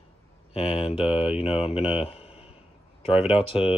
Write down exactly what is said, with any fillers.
And, uh, you know, I'm going to drive it out to